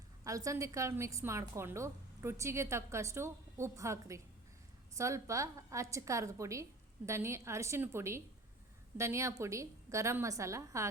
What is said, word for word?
ಅಲಸಂದಿ ಕಾಳು ಮಿಕ್ಸ್ ಮಾಡಿಕೊಂಡು ರುಚಿಗೆ ತಕ್ಕಷ್ಟು ಉಪ್ಪು ಹಾಕ್ರಿ. ಸ್ವಲ್ಪ ಅಚ್ಚ ಖಾರದ ಪುಡಿ, ಧನಿ ಅರಿಶಿನ ಪುಡಿ, ಧನಿಯಾ ಪುಡಿ, ಗರಂ ಮಸಾಲ ಹಾಕಿ